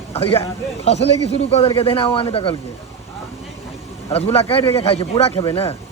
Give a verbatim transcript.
फसले की शुरू कर दिल के देना आने तकल के रसगुल्ला काट के खाई पूरा खेबे ना